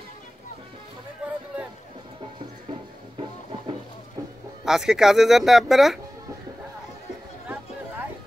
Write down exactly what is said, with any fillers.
আজকে কাজে যান না আপনারা?